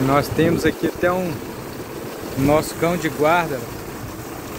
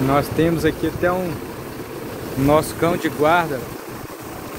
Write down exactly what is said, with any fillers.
Nós temos aqui até um nosso cão de guarda.